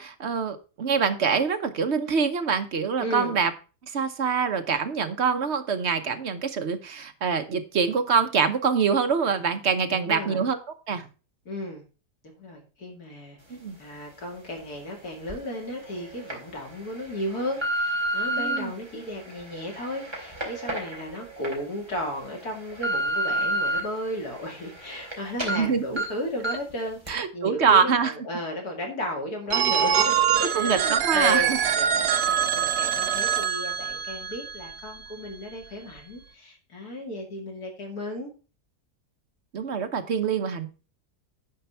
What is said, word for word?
Ờ, nghe bạn kể rất là, kiểu, linh thiêng á bạn, kiểu là, con Ừm. đạp xa xa rồi cảm nhận con, đúng hông? Từng ngày cảm nhận cái sự, ờ, dịch chuyển của con, chạm của con nhiều hơn, đúng hông ạ bạn? Càng ngày càng Đúng đạp nhiều rồi. hơn, đúng hông nè? Ừm, đúng rồi, khi mà, Ừm. à, con càng ngày nó càng lớn lên á, thì cái vận động của nó nhiều hơn. Đó, ban Ừm. đầu nó chỉ đạp nhẹ nhẹ thôi, cái sau này là nó cuộn tròn ở trong cái bụng của bạn, rồi nó bơi lội, rồi nó làm đủ thứ trong đó hết trơn, Đủ nhiều khi trò nó ha. còn ờ, nó còn đánh đầu ở trong đó nữa. Nó cũng nghịch lắm ha. Ừ, đúng rồi, đúng rồi, nhưng mà càng như thế thì, à, bạn càng biết là con của mình nó đang khỏe mạnh, đó, vậy thì mình lại càng mừng. Đúng là rất là thiêng liêng và hạnh